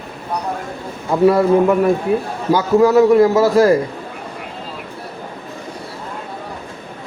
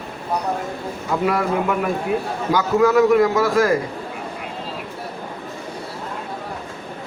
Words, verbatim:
আপনার মেম্বার নাই কি মাকুমে আনাম করে মেম্বার আছে